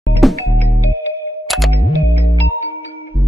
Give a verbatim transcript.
(no speech)